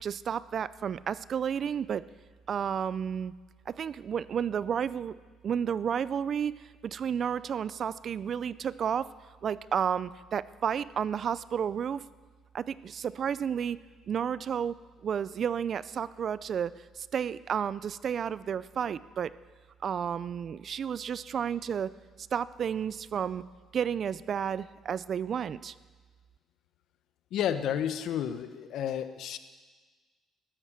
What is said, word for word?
just stop that from escalating. But um, I think when when the rival when the rivalry between Naruto and Sasuke really took off, like um, that fight on the hospital roof, I think surprisingly Naruto was yelling at Sakura to stay um, to stay out of their fight, but um, she was just trying to stop things from getting as bad as they went. Yeah, that is true. Uh, sh-